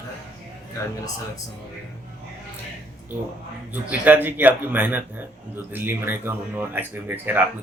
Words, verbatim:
आज मेरा सिलेक्शन हो गया। तो जो पिताजी की आपकी मेहनत है, जो दिल्ली में रहकर उन्होंने आइसक्रीम बेच कर आपने